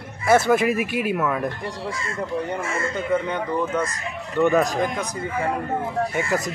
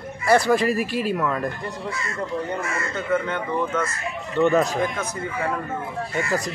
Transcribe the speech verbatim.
इस बछड़ी की की डिमांड है? इस बछड़ी का भाईजान मुल्क करने दो दस दो दस एक अस्सी की फाइनल एक अस्सी